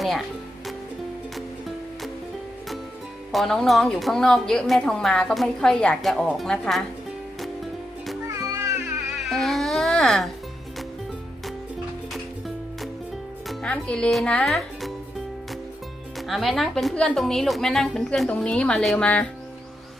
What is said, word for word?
เนี่ยพอน้องๆอยู่ข้างนอกเยอะแม่ทองมาก็ไม่ค่อยอยากจะออกนะคะห้ามกิเลนะอ่ะแม่นั่งเป็นเพื่อนตรงนี้ลูกแม่นั่งเป็นเพื่อนตรงนี้มาเร็วมา